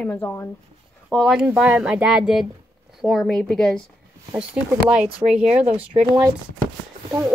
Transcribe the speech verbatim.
Amazon. Well, I didn't buy it. My dad did for me because my stupid lights right here, those string lights, don't